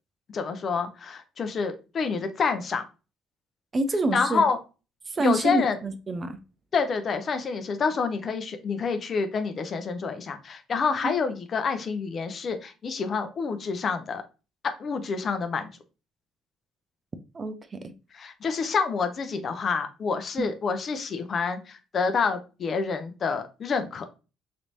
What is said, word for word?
怎么说，就是对你的赞赏。诶，这种是然后有算心理测些人试吗？对对对，算心理测试，到时候你可以选你可以去跟你的先生做一下。然后还有一个爱情语言是你喜欢物质上的爱物质上的满足。OK。就是像我自己的话，我嗯。是我是喜欢得到别人的认可。